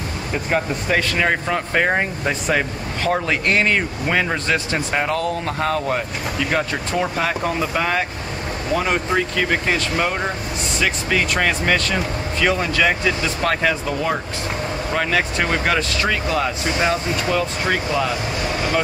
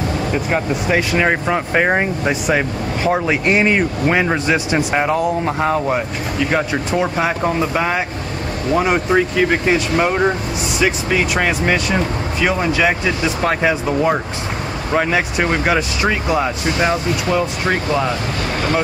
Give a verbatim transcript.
It's got the stationary front fairing. They say hardly any wind resistance at all on the highway. You've got your Tour Pack on the back, one oh three cubic inch motor, six-speed transmission, fuel injected. This bike has the works. Right next to it, we've got a Street Glide, two thousand twelve Street Glide. The most